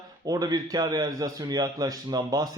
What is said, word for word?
Orada bir kar realizasyonu yaklaştığından bahsediyoruz.